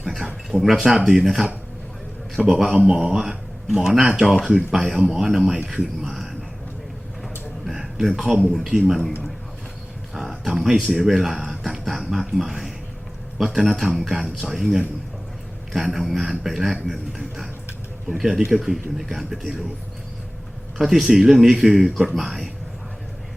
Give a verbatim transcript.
นะครับผมรับทราบดีนะครับเขาบอกว่าเอาหมอหมอหน้าจอคืนไปเอาหมออนามัยคืนมานะเรื่องข้อมูลที่มันทำให้เสียเวลาต่างๆมากมายวัฒนธรรมการสอยเงินการเอางานไปแลกเงินต่างๆผมคิดว่านี่ก็คืออยู่ในการปฏิรูปข้อที่สี่เรื่องนี้คือกฎหมาย